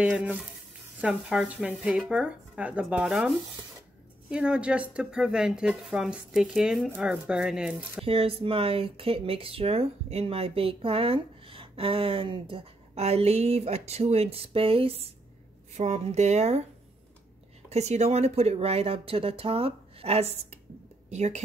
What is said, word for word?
in some parchment paper at the bottom, you know, just to prevent it from sticking or burning. So here's my cake mixture in my bake pan, and I leave a two inch space from there because you don't want to put it right up to the top. As your